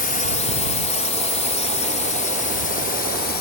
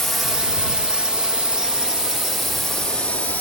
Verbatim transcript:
(no speech)